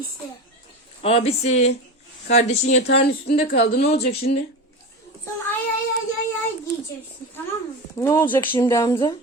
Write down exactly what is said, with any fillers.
Abisi. Abisi. Kardeşin yatağın üstünde kaldı. Ne olacak şimdi? Sonra ay ay ay ay ay diyeceksin, tamam mı? Ne olacak şimdi Hamza?